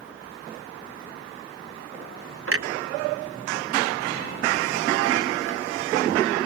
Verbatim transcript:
(no speech)